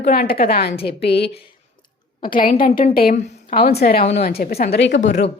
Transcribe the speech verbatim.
అంట కదా అని చెప్పి క్లయింట్ అంటుంటే అవును సార్ అవును అని చెప్పేసి అందరూ ఇక బుర్రు